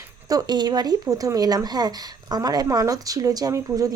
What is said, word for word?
তো এইবারই প্রথম এলাম। হ্যাঁ, আমার মানত ছিল যে আমি পুজো